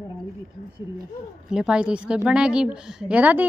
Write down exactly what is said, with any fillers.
ले भाई तो इसके बनेगी एदा